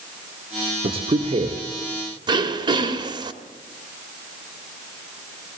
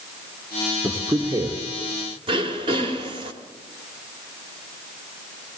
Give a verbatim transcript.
It's prepared.